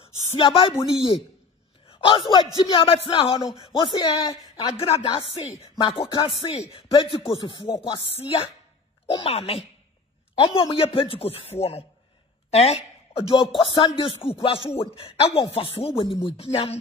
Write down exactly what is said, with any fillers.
Sua Bible ni ye. Also a Jimmy Abatina Hono, was here, a grada say, Marco can say, Pentecost for Quasia. Oh, mammy. Oh, mommy, ye Pentecost for no. Eh? Do a Sunday school class wood, and one for so when you would yam.